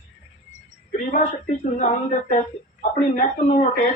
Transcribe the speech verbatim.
ਗਰੀਬਾ ਸ਼ਕਤੀ ਚੁਣਾਉਣ ਦੇ ਤਹਿਤ ਆਪਣੀ ਨੈਕ ਨੂੰ ਰੋਟੇਟ